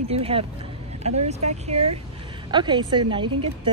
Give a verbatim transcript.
We do have others back here. Okay, so now you can get this.